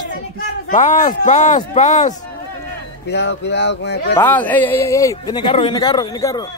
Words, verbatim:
Paz, paz, paz. Cuidado, cuidado con el cuento. Paz, ey, ey, ey, ey. Viene carro, viene carro, viene carro.